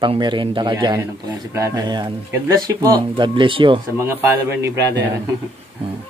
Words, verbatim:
pang merienda ka dyan. Ayan, ayan. God bless you po. Mm, God bless you. Sa mga follower ni brother.